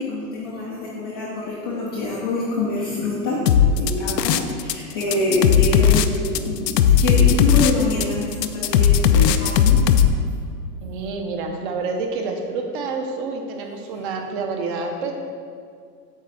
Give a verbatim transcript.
Cuando tengo ganas de comer algo rico, lo que hago es comer fruta, me encanta. Eh, ¿Qué tipo de comida de fruta tienes? Y mira, la verdad es que las frutas, uy, tenemos una amplia variedad, pues